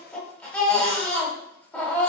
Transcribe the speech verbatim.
(no speech)